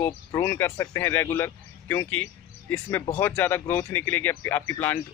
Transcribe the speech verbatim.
को प्रून कर सकते हैं रेगुलर, क्योंकि इसमें बहुत ज़्यादा ग्रोथ निकलेगी आपकी आपकी प्लांट